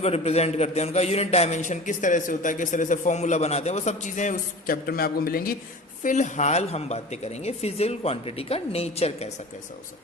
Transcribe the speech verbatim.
को रिप्रेजेंट करते हैं, उनका यूनिट डायमेंशन किस तरह से होता है, किस तरह से फॉर्मूला बनाते हैं, वो सब चीज़ें उस चैप्टर में आपको मिलेंगी। फिलहाल हम बातें करेंगे फिजिकल क्वांटिटी का नेचर कैसा कैसा हो सकता है।